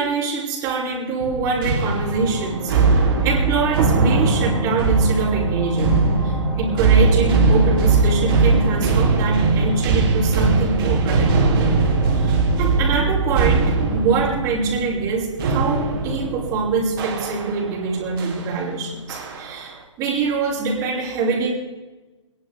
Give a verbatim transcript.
evaluations turn into one-way conversations. Employees may shut down instead of engaging. Encouraging open discussion can transform that tension into something more productive. And another point worth mentioning is how team performance fits into individual evaluations. Many roles depend heavily